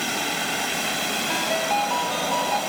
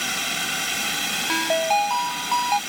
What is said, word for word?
(no speech)